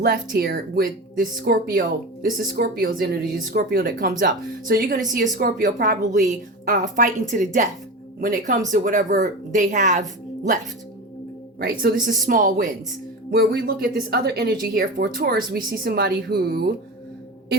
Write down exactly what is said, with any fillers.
left here with this Scorpio. This is Scorpio's energy, the Scorpio that comes up. So you're going to see a Scorpio probably uh, fighting to the death when it comes to whatever they have left, right? So this is small wins. Where we look at this other energy here for Taurus, we see somebody who